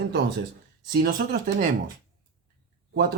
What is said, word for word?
Entonces, si nosotros tenemos cuatro